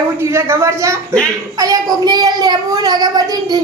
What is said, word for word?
ઉઠી છે ખબર છે અરે કોકને લેવું ને આગળ બધી